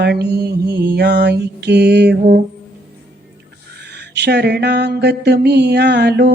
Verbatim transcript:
आई केहो शरणागत मी आलो